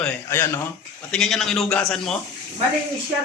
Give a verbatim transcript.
Eh, ayan oh. Patingin nga ng inugasan mo. Maling isya.